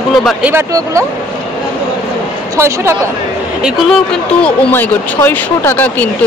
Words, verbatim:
এগুলো এই বাটুয়াগুলো ছয়শো টাকা, এগুলো কিন্তু ও মাই গড ছয়শো টাকা কিন্তু